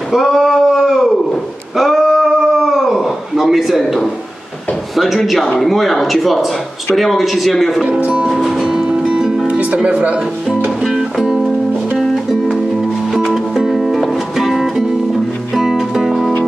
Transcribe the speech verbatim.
Oh! Oh! Non mi sentono. Raggiungiamoli, muoviamoci, forza. Speriamo che ci sia mio fratello. Questo è mio fratello.